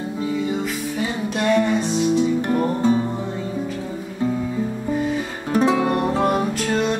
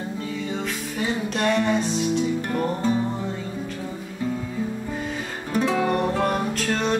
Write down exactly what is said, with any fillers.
You fantastic point of view. No one to